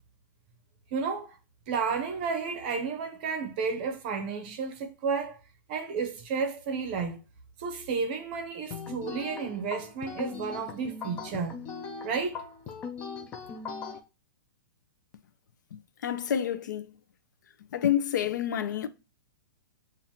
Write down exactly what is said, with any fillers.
You know, planning ahead, anyone can build a financial secure and stress free life. So, saving money is truly an investment, is one of the feature, right? Absolutely. I think saving money